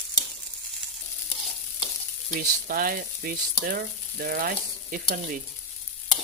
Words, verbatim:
We stir, we stir the rice evenly.